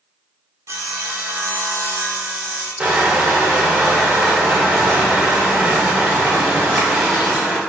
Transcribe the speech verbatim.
(no speech)